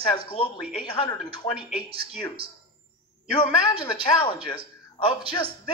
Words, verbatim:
has globally eight hundred twenty-eight S K Us. You imagine the challenges of just this.